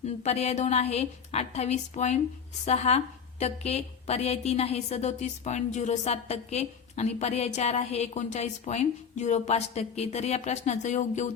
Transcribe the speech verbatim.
पर्याय दोन आहे अठ्ठावीस पॉईंट सहा टक्के, पर्याय तीन आहे सदोतीस पॉईंट झिरो सात टक्के आणि पर्याय चार आहे एकोणचाळीस पॉईंट झिरो पाच टक्के। तर या प्रश्नाचं योग्य